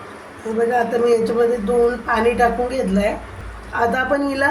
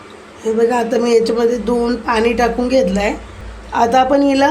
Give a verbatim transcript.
हे बघा आता मी याच्यामध्ये दोन पाणी टाकून घेतलं आहे. आता आपण हिला